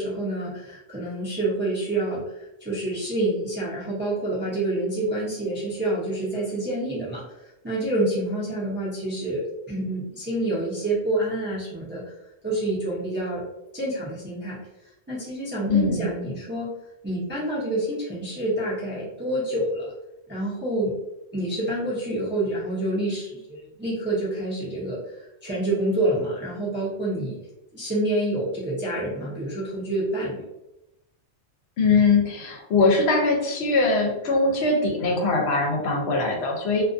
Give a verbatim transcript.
时候呢，可能是会需要就是适应一下，然后包括的话，这个人际关系也是需要就是再次建立的嘛。那这种情况下的话，其实嗯，心里有一些不安啊什么的，都是一种比较正常的心态。那其实想问一下，嗯嗯。你说你搬到这个新城市大概多久了？然后你是搬过去以后，然后就立时立刻就开始这个全职工作了吗？然后包括你身边有这个家人吗？比如说同居的伴侣？嗯，我是大概七月中七月底那块儿吧，然后搬过来的，所以